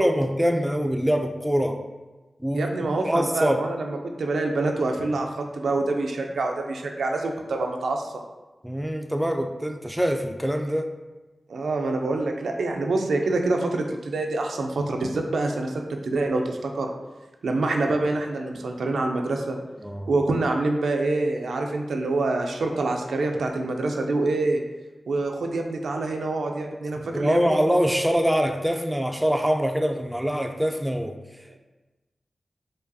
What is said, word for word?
مهتم قوي باللعب الكوره يا ابني ما هو افهم بقى، ما ومتعصب. انا لما كنت بلاقي البنات واقفين لي على الخط بقى، وده بيشجع وده بيشجع، لازم كنت ابقى متعصب. مم، انت بقى كنت انت شايف الكلام ده. اه ما انا بقول لك، لا يعني بص، هي كده كده فتره الابتدائي دي احسن فتره، بالذات بقى سنه سته ابتدائي لو تفتكر، لما احنا بقى بقينا احنا اللي مسيطرين على المدرسه، اه. وكنا عاملين بقى ايه، عارف انت اللي هو الشرطه العسكريه بتاعت المدرسه دي، وايه، وخد يا ابني تعالى هنا واقعد يا ابني، انا فاكر الايام هو دي. علقوا الشاره ده على كتافنا، مع شاره حمراء كده كنا بنعلقها على كتافنا و...